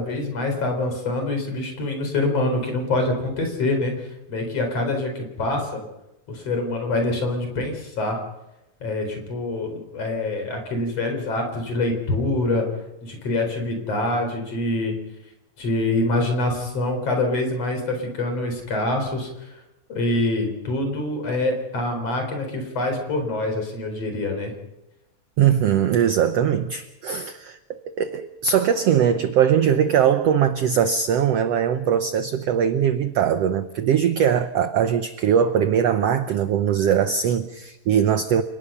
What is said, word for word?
vez mais está avançando e substituindo o ser humano, o que não pode acontecer, né? Meio que a cada dia que passa, o ser humano vai deixando de pensar. É, tipo, é, aqueles velhos hábitos de leitura, de criatividade, de, de imaginação, cada vez mais está ficando escassos e tudo é a máquina que faz por nós, assim, eu diria, né? Uhum, exatamente. Só que assim, né, tipo, a gente vê que a automatização, ela é um processo que ela é inevitável, né? Porque desde que a, a, a gente criou a primeira máquina, vamos dizer assim, e nós temos